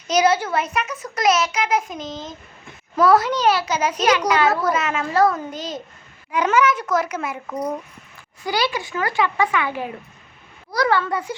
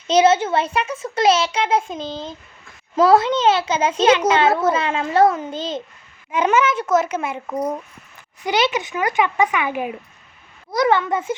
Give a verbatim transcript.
ఈరోజు వైశాఖ శుక్ల ఏకాదశిని మోహిని ఏకాదశి అంటారు. పురాణంలో ఉంది. ధర్మరాజు కోరిక మేరకు శ్రీకృష్ణుడు చెప్పసాగాడు. పూర్వం వశిష్ఠ